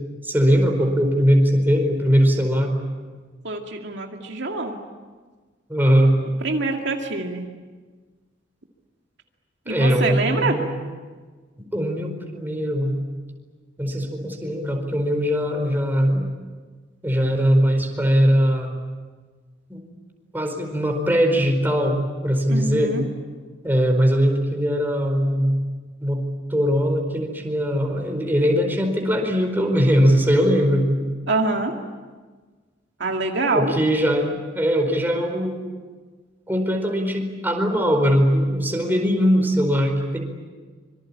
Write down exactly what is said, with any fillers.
Você lembra qual foi o primeiro que você teve? O primeiro celular? Foi o, ti- o Nokia tijolão. Aham. O primeiro que eu tive. E É, você, lembra? o, o meu primeiro. Eu não sei se eu vou conseguir lembrar, porque o meu já, já, já era mais para era quase uma pré-digital, por assim dizer. Uhum. É, mas eu lembro que ele era um Motorola que ele tinha. Ele ele ainda tinha tecladinho, pelo menos, isso aí eu lembro. Aham. Ah, O legal. que já é, o que já é algo completamente anormal. Agora, você não vê nenhum celular que tem